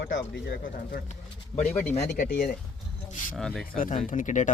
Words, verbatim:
top ਦੀ ਜੇ ਵੇਖੋ ਤਾਂ ਬੜੀ ਵੱਡੀ ਮੈਂ ਦੀ ਕੱਟੀ ਇਹਦੇ ਆ ਦੇਖ ਸਕਦੇ ਹੋ ਤੁਹਾਨੂੰ ਕਿੱਡੇ